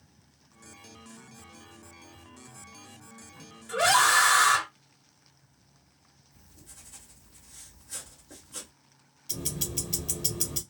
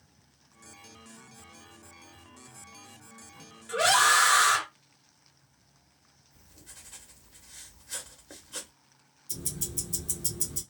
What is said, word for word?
(no speech)